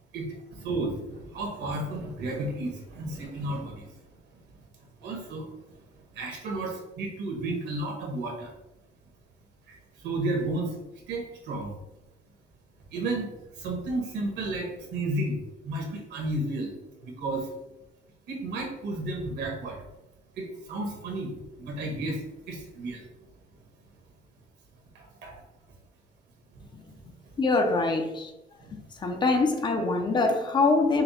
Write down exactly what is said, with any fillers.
It shows how powerful gravity is in shaping our bodies. Also, astronauts need to drink a lot of water so their bones stay strong. Even something simple like sneezing must be unusual because it might push them backward. It sounds funny, but I guess it's real. You're right. Sometimes I wonder how they